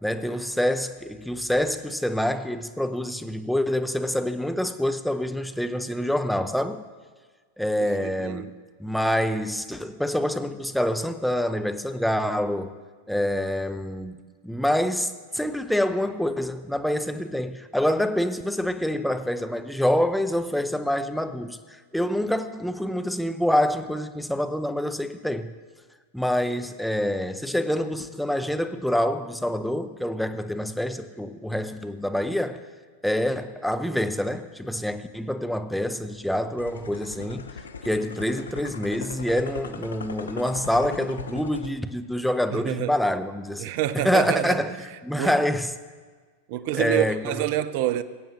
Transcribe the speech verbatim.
né? Tem o SESC, que o SESC e o SENAC, eles produzem esse tipo de coisa, e daí você vai saber de muitas coisas que talvez não estejam assim no jornal, sabe? É, mas o pessoal gosta muito de buscar Léo Santana, Ivete Sangalo, é, mas sempre tem alguma coisa. Na Bahia sempre tem. Agora depende se você vai querer ir para festa mais de jovens ou festa mais de maduros. Eu nunca, não fui muito assim em boate, em coisas aqui em Salvador, não, mas eu sei que tem. Mas é, você chegando buscando a agenda cultural de Salvador, que é o lugar que vai ter mais festa, porque o, o resto do- da Bahia é a vivência, né? Tipo assim, aqui para ter uma peça de teatro é uma coisa assim, que é de três em três meses e é num- num- numa sala que é do clube de, de- dos jogadores de baralho, vamos dizer assim. Uma Mas, uma coisa meio é, mais como aleatória.